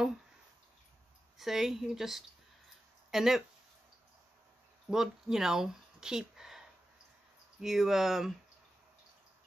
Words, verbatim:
See, you just, and it will, you know, keep you, um,